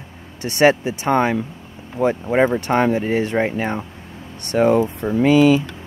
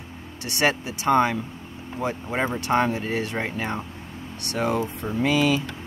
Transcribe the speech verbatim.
to set the time, what whatever time that it is right now. So for me,